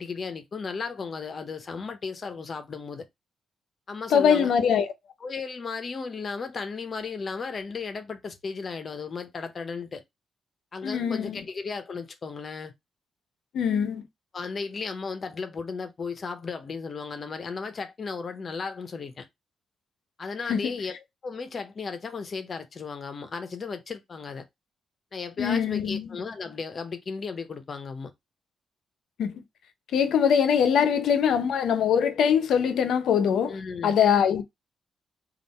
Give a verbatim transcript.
கட்டியா நிக்கும். நல்லாருக்குங்க அது. அது செம்ம டேஸ்ட்டா இருக்கும் சாப்பிடும்போது. அம்மா துவையல் சொல்லுவாங்க. மாரி ஆயிடும். துவையல் மாரியும் இல்லாம, தண்ணி மாரியும் இல்லாம ரெண்டும் இடைப்பட்ட ஸ்டேஜ்ல ஆயிடும். அது ஒரு மாரி தட தடன்ட்டு. அங்கங்க கொஞ்சம் ம். கெட்டி கெட்டியா இருக்குன்னு வச்சுக்கோங்களேன். ம். அந்த இட்லி அம்மா வந்து தட்டுல போட்டு, "இந்தா போய் சாப்பிடு" அப்படின்னு சொல்லுவாங்க. அந்த மாரி. அந்த மாரி சட்னி நான் ஒரு வாட்டி நல்லாருக்குன்னு சொல்லிட்டேன். அதனாலேயே எப்பவுமே சட்னி அரைச்சா கொஞ்சம் சேர்த்து அரைச்சுருவாங்க அம்மா. அரைச்சுட்டு வச்சிருப்பாங்க அத. நான் எப்பயாச்சும் போய் ம். கேட்கும்போது, அத அப்படியே அப்படி கிண்டி அப்படியே குடுப்பாங்க அம்மா. கேட்கும்போதே ஏன்னா எல்லார் வீட்லயுமே அம்மா நம்ம ஒரு டைம் சொல்லிட்டேன்னா போதும். ம். அத